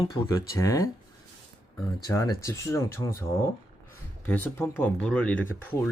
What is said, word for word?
펌프 교체, 어, 저 안에 집수정 청소, 배수 펌프와 물을 이렇게 풀